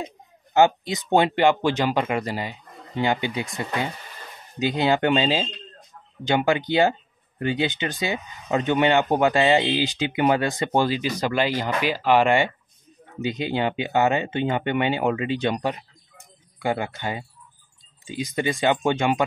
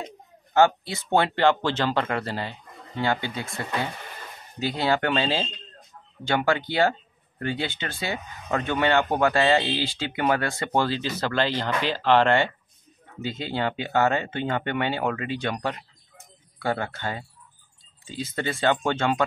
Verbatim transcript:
आप इस पॉइंट पे आपको जंपर कर देना है। यहाँ पे देख सकते हैं, देखिए यहाँ पे मैंने जंपर किया रजिस्टर से, और जो मैंने आपको बताया ये स्टिप की मदद से पॉजिटिव सप्लाई यहाँ पे आ रहा है। देखिए यहाँ पे आ रहा है, तो यहाँ पे मैंने ऑलरेडी जंपर कर रखा है। तो इस तरह से आपको जंपर